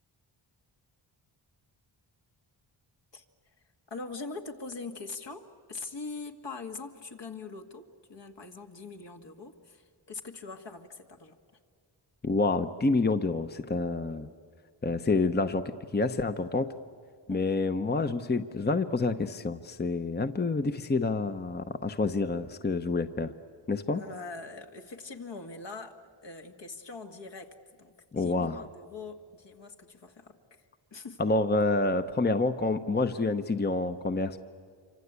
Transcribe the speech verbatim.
Alors, j'aimerais te poser une question. Si, par exemple, tu gagnes au loto, tu gagnes par exemple dix millions d'euros, qu'est-ce que tu vas faire avec cet argent? Waouh, dix millions d'euros, c'est un, euh, c'est de l'argent qui qui est assez importante. Mais moi, je me suis jamais posé la question. C'est un peu difficile à, à choisir euh, ce que je voulais faire, n'est-ce pas? Euh, effectivement, mais là, euh, une question directe. Donc, dix millions Waouh. d'euros, dis-moi ce que tu vas faire avec. Alors, euh, premièrement, quand, moi, je suis un étudiant en commerce